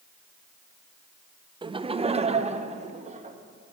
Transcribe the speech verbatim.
(no speech)